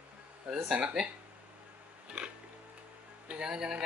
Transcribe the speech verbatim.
Udah selesai nak deh. Jangan jangan jangan.